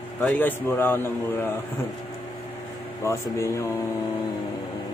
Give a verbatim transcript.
Okay guys, mura ako na mura. Baka sabihin yung